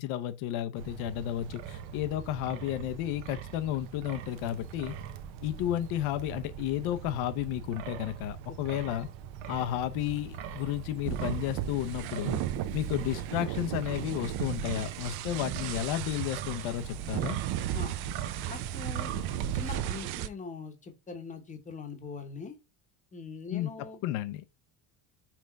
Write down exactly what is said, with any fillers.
మంచిదవ్వచ్చు, లేకపోతే చెడ్డదవ్వచ్చు. ఏదో ఒక హాబీ అనేది ఖచ్చితంగా ఉంటూనే ఉంటది కాబట్టి, ఇటువంటి హాబీ అంటే ఏదో ఒక హాబీ మీకుంటే గనక, ఒకవేళ ఆ హాబీ గురించి మీరు పని చేస్తూ ఉన్నప్పుడు, మీకు డిస్ట్రాక్షన్స్ అనేవి వస్తూ ఉంటాయా? వస్తే వాటిని ఎలా డీల్ చేస్తూ ఉంటారో చెప్తారా? ఆ! నాకు చిన్నప్పటి నుంచి నేను చెప్తానండి నా జీవితంలో అనుభవాల్ని. హ్మ్. హ్మ్. నేను తప్పకుండా అండి.